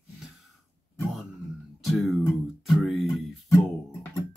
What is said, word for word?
One, two, three, four.